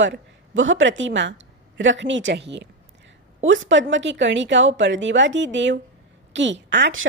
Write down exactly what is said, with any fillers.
पर वह प्रतिमा रखनी चाहिए। उस पद्म की कर्णिकाओं पर देवाधिदेव की आठ